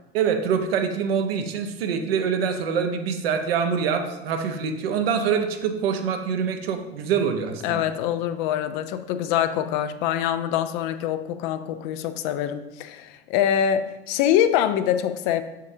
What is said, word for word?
Evet, tropikal iklim olduğu için sürekli öğleden sonraları bir bir saat yağmur yağıp hafifletiyor. Ondan sonra bir çıkıp koşmak, yürümek çok güzel oluyor aslında. Evet, olur bu arada. Çok da güzel kokar. Ben yağmurdan sonraki o kokan kokuyu çok severim. Ee, şeyi ben bir de çok sev